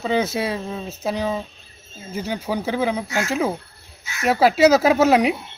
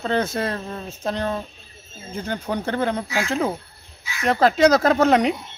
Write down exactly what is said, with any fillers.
से स्थानीय जितने फोन कर पहुँचलु या काटिया दरकार पड़लानी